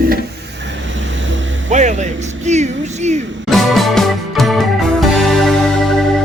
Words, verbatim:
Well, excuse you.